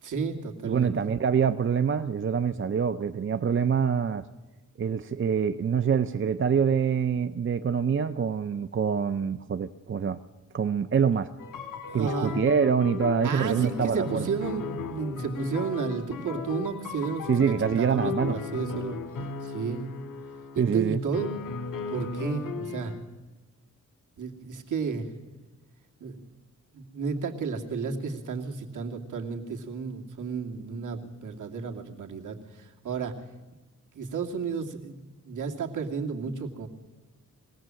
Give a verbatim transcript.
Sí, Y bueno, totalmente. también que había problemas, y eso también salió, que tenía problemas, el, s- eh, no sé, el secretario de, de Economía con, con, joder, ¿cómo se llama? Con Elon Musk. Y Ajá. discutieron y toda la leche Ah, porque él no sí, que estaba de se acuerdo. pusieron, se pusieron al tú por tú, ¿no? Que se dieron Sí, sus sí, que casi llegan a las cachetadazos, por manos. así decirlo. Sí. Y, Sí, sí, to- y sí. todo, ¿por qué? O sea, es que neta que las peleas que se están suscitando actualmente son, son una verdadera barbaridad. Ahora, Estados Unidos ya está perdiendo mucho con,